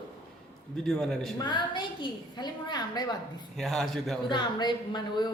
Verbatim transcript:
video বানানোর সময় মানে কি খালি মনে হয় আমরাই বাদ দিছি হ্যাঁ শুধু আমরাই মানে ওই